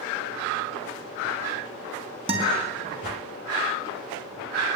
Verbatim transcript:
(no speech)